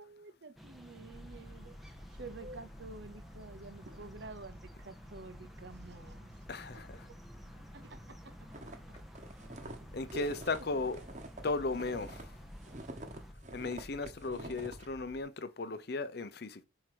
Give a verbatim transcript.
Yo soy católica, ya no puedo graduar de católica, amor. ¿En qué destacó Ptolomeo? En medicina, astrología y astronomía, antropología, en física.